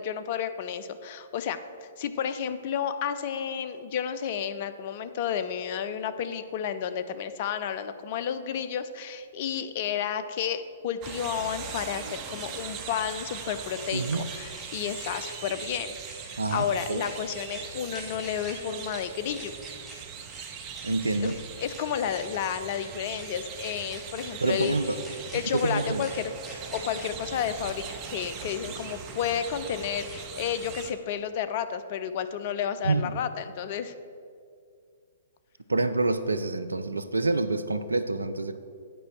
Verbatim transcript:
yo no podría con eso. O sea, si por ejemplo hacen, yo no sé, en algún momento de mi vida vi una película en donde también estaban hablando como de los grillos y era que cultivaban para hacer como un pan súper proteico y está súper bien. Ah, Ahora, la cuestión es, uno no le ve forma de grillo. entiendo. Es, es como la, la, la diferencia. Es, es, por ejemplo, el, el chocolate cualquier, o cualquier cosa de fábrica que, que dicen como puede contener, eh, yo que sé, pelos de ratas, pero igual tú no le vas a ver la rata. Entonces, Por ejemplo, los peces, entonces, los peces los ves completos antes de